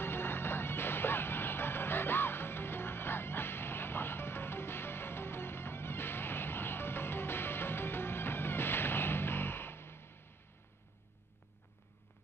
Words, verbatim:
(no speech)